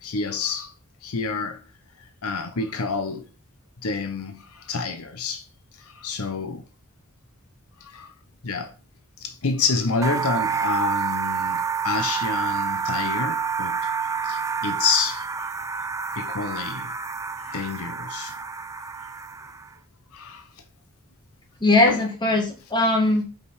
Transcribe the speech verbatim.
Here's here uh, we call them tigers. So yeah, it's smaller than an Asian tiger, but it's equally dangerous. Yes, of course. Um,